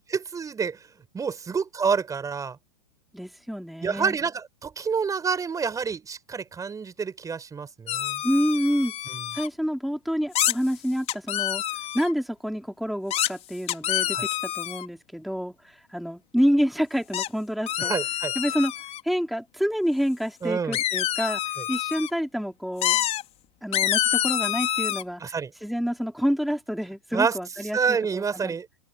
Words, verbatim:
別で、もうすごく変わるからですよやはりね。なんか、時の流れもやはりしっかり感じてる気がしますね。うんうん。うん。最初の冒頭にお話にあったその、なんでそこに心動くかっていうので出てはい。きたと思うんですけど、あの、人間社会とのコントラスト、やっはいはい。ぱりその変化常に変化しうん。ていくっていうか、はい。一瞬たりともこう、あの、同じところがないっていうのが、まさに。自然なそのコントラストですごまく分かりやすいさにところかなまさに